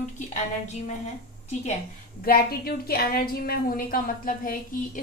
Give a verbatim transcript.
की एनर्जी में है, ठीक है। ग्रेटिट्यूड की एनर्जी में होने का मतलब है कि